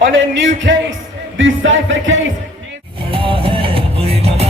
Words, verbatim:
On a new case, the Cypher case.